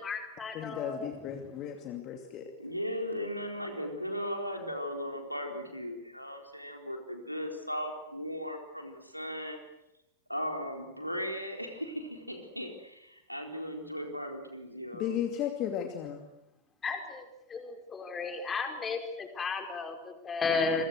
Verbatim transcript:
So he does beef ribs and brisket. Yeah, ain't nothing like a good old hot dog on a barbecue. You know what I'm saying? With the good, soft, warm from the sun, um, bread. I do enjoy barbecues, yo. Biggie, check your back channel. I do too, Tori. I miss Chicago because